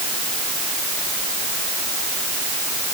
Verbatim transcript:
(no speech)